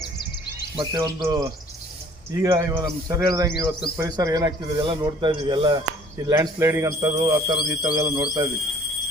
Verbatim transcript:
ಮತ್ತು ಒಂದು ಈಗ ಇವಾಗ ನಮ್ಮ ಸರ್ ಹೇಳ್ದಂಗೆ ಇವತ್ತು ಪರಿಸರ ಏನಾಗ್ತಿದೆ ಎಲ್ಲ ನೋಡ್ತಾ ಇದ್ದೀವಿ. ಎಲ್ಲ ಈ ಲ್ಯಾಂಡ್ ಸ್ಲೈಡಿಂಗ್ ಅಂಥದ್ದು ಆ ಥರದ್ದು ಈ ಥರದ್ದೆಲ್ಲ ನೋಡ್ತಾ ಇದ್ದೀವಿ.